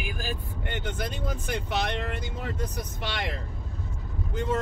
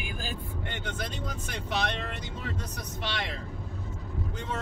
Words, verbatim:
It's, hey, does anyone say fire anymore? This is fire. We were